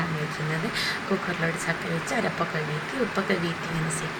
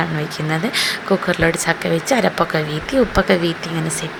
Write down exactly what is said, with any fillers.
വയ്ക്കുന്നത്. കുക്കറിലോട്ട് ചക്ക വെച്ച് അരപ്പൊക്കെ വീത്തി ഉപ്പൊക്കെ വീത്തി ഇങ്ങനെ സെറ്റ്